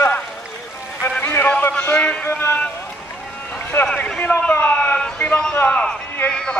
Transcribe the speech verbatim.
Met vierhonderdzevenenzestig Milan de Haas. Milan de Haas, die heeft de